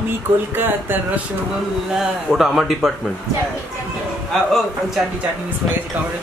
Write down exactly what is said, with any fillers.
আমি কলকাতার রসগোল্লা। ওটা আমার ডিপার্টমেন্ট। ও আমি চাটনি চাটনি মিস করে গেছি।